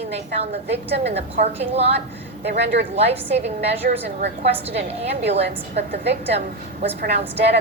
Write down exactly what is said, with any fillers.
They found the victim in the parking lot. They rendered life-saving measures and requested an ambulance, but the victim was pronounced dead